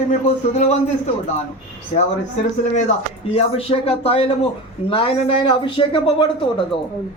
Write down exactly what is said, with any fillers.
మీకు స్తుతులు వందిస్తూ ఉన్నాను. ఎవరి శిరస్సుల మీద ఈ అభిషేక తైలము నాయన నాయన అభిషేకింపబడుతూ ఉన్నదో